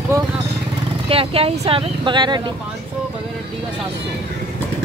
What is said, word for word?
वो क्या क्या हिसाब है? बगैर हड्डी पाँच सौ, बगैर हड्डी का सात सौ।